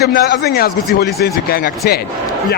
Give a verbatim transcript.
Mina asengiyazi ukuthi iholi senze igaya ngakuthela.